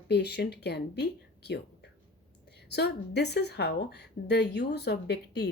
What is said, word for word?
patient can be cured. So this is how the use of bacteria